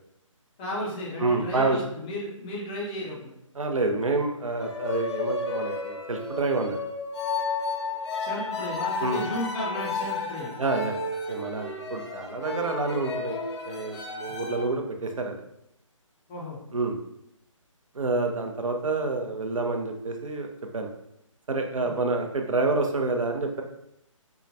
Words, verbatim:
travels travels మీరు మీరు drive చేయరు లేదు మేము అది ఏమంటారు మనకి సెల్ఫ్ డ్రైవ్ అన్నది సెల్ఫ్ డ్రైవ్ అలా ఇప్పుడు చాలా దగ్గర అలానే ఉంటున్నాయి ఊర్లలో కూడా పెట్టేశారు అది దాని తర్వాత వెళ్దామని చెప్పేసి చెప్పాను సరే మన అంటే డ్రైవర్ వస్తాడు కదా అని చెప్పాను